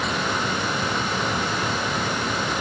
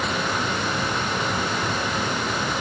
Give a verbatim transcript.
(no speech)